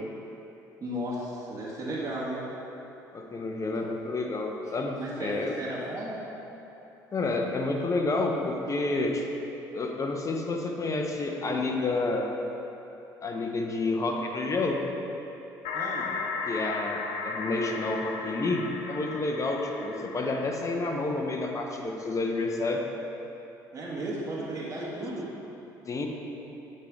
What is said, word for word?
Nossa, deve ser legal, hein? A Keynote é muito legal, sabe? Mas você, mas você É, era bom? cara, é muito legal porque eu, eu não sei se você conhece a liga, a liga de hóquei no gelo, Ah, que é a National Hockey League. É muito legal, tipo, você pode até sair na mão no meio da partida com seus adversários. é mesmo? Pode brincar e tudo? Sim,